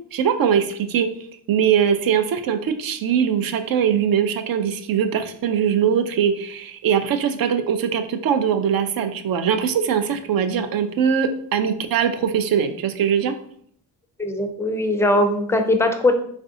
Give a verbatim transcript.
Je sais pas comment expliquer, mais euh, c'est un cercle un peu chill où chacun est lui-même, chacun dit ce qu'il veut, personne juge l'autre et, et après tu vois c'est pas comme on se capte pas en dehors de la salle, tu vois. J'ai l'impression que c'est un cercle on va dire un peu amical, professionnel, tu vois ce que je veux dire? Je veux dire, oui, oui, genre, vous captez pas trop.